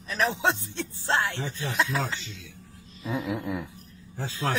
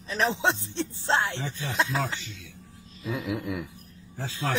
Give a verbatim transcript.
and I was inside. That's not smart, Shiggy. Mm-mm-mm. That's not